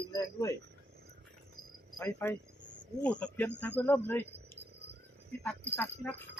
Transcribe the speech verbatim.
แรงด้วยไฟไฟโอ้ตะเพียนทางเริ่มเลยพี่ตักพี่ตักพี่นัก